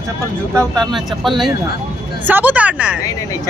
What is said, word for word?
चप्पल जूता उतारना है, चप्पल नहीं ना, सब उतारना है। नहीं नहीं नहीं